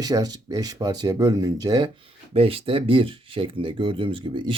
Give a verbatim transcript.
beş eş parçaya bölününce beşte bir şeklinde gördüğümüz gibi